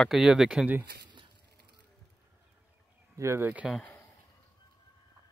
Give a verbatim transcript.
ये देखें जी, ये देखें